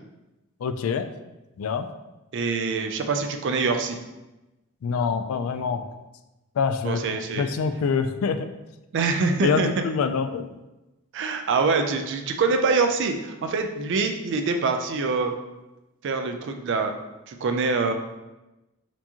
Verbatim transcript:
Ok, bien. Et je sais pas si tu connais Yorsi. Non, pas vraiment. Putain, Bon, j'ai c'est, c'est... l'impression que rien du tout maintenant. Ah ouais, tu, tu, tu connais pas Yorsi. En fait, lui, il était parti euh, faire le truc là. Tu connais. euh,